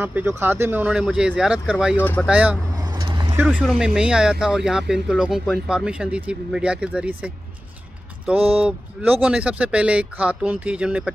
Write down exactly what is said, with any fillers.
यहाँ पे जो खादिम है उन्होंने मुझे ज़ियारत करवाई और बताया। शुरू शुरू में मैं ही आया था और यहाँ पे इनको लोगों को इन्फॉर्मेशन दी थी मीडिया के ज़रिए से। तो लोगों ने सबसे पहले एक खातून थी जिन्होंने